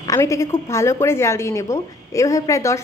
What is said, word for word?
আমি এটাকে খুব ভালো করে জাল দিয়ে নেব। এভাবে প্রায় দশ